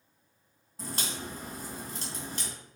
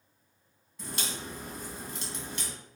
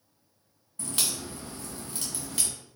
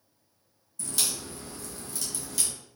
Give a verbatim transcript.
(no speech)